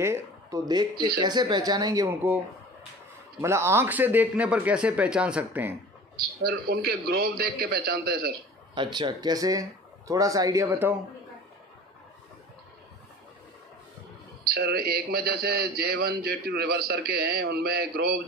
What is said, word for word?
तो देख के कैसे पहचानेंगे उनको, मतलब आँख से देखने पर कैसे पहचान सकते हैं सर? उनके ग्रोव देख के पहचानते हैं सर। अच्छा, कैसे, थोड़ा सा आइडिया बताओ सर। एक में जैसे जे वन जे टू रिवर्सर के हैं, उनमें ग्रोव